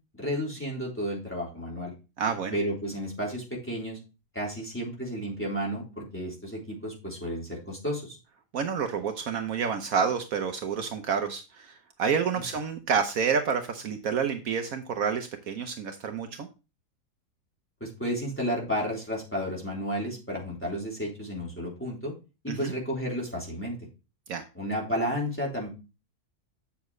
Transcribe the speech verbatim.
reduciendo todo el trabajo manual. Ah, bueno. Pero pues en espacios pequeños casi siempre se limpia a mano porque estos equipos pues suelen ser costosos. Bueno, los robots suenan muy avanzados, pero seguro son caros. ¿Hay alguna opción casera para facilitar la limpieza en corrales pequeños sin gastar mucho? Pues puedes instalar barras raspadoras manuales para juntar los desechos en un solo punto y pues Ujú, recogerlos fácilmente. ya. Una pala ancha